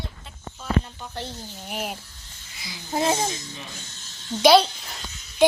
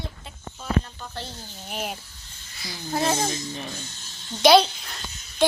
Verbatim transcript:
Nagtakpan, napakainit. Hmm. Wala lang. Day!